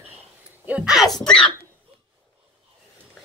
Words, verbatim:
Ah, stop!